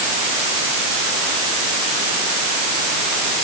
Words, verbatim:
(no speech)